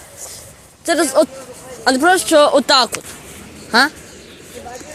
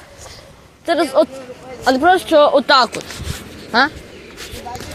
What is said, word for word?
Через от... Але просто отак от. А?